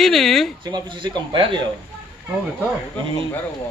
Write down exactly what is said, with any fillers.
Ini cuma posisi kemper ya. Oh gitu. Itu kemper.